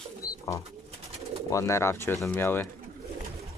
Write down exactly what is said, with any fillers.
O, ładne rapcie będą miały.